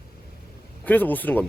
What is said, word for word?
그래서 못 쓰는 겁니다.